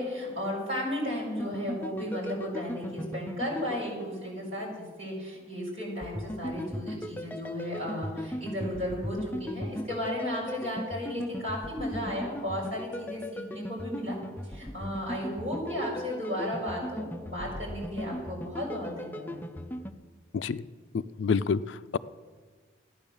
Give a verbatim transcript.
और family time जो है वो भी मतलब होता है ना कि स्पेंड कर पाए एक दूसरे के साथ, जिससे ये स्क्रीन टाइम से सारी चू- चीजें जो है इधर उधर हो चुकी है। इसके बारे में आपसे जानकारी लेके काफी मजा आया, बहुत सारी चीजें सीखने को भी मिला। आई होप कि आपसे दोबारा बात हो। बात करने के लिए आपको बहुत बहुत धन्यवाद। जी, बिल्कुल। अ